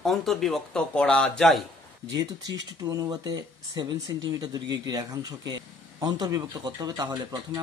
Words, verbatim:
অন্তর্বিভক্ত করা যায়। যেহেতু থ্রি ইস টু টু অনুপাতে সেভেন সেন্টিমিটার দৈর্ঘ্য একটি রেখাংশকে অন্তর্বিভক্ত করতে হবে, তাহলে প্রথমে